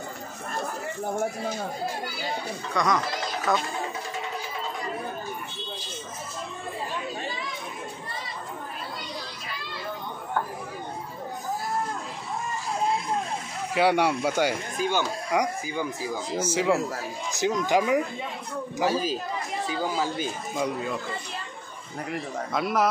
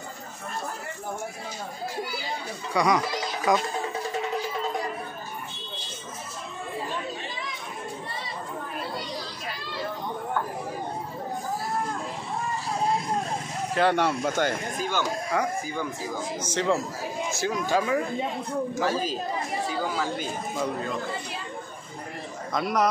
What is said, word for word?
कहाँ कब? क्या नाम बताए? शिवम। हाँ शिवम शिवम शिवम शिवम तमिल मल्वी शिवम मल्वी मल्वी ओके अन्ना